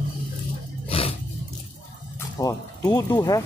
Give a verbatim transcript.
Ó, tudo, é,